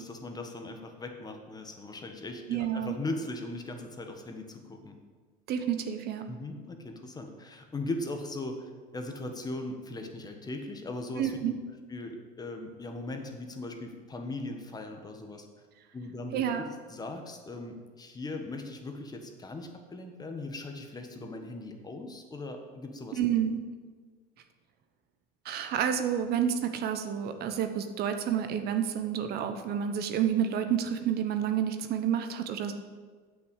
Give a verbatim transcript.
dass man das dann einfach wegmacht, ne, ist dann wahrscheinlich echt, ja, Ja. einfach nützlich, um nicht ganze Zeit aufs Handy zu gucken. Definitiv, ja. Mhm, okay, interessant. Und gibt's auch so, ja, Situationen, vielleicht nicht alltäglich, aber so was wie zum Mhm. Beispiel, ähm, ja, Momente wie zum Beispiel Familienfeiern oder so was, wo du dann Ja. bewusst sagst, ähm: „Hier möchte ich wirklich jetzt gar nicht abgelenkt werden, hier schalte ich vielleicht sogar mein Handy aus“, oder gibt's so was nicht? Mhm. Also, wenn's, na klar, so, äh, sehr bedeutsame Events sind oder auch wenn man sich irgendwie mit Leuten trifft, mit denen man lange nichts mehr gemacht hat oder so